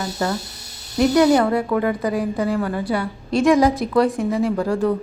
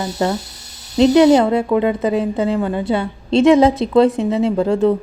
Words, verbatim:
ಅಂತ. ನಿದ್ದೆಯಲ್ಲಿ ಅವರೇ ಓಡಾಡ್ತಾರೆ ಅಂತಾನೆ ಮನೋಜ. ಇದೆಲ್ಲ ಚಿಕ್ಕ ವಯಸ್ಸಿಂದನೇ ಬರೋದು.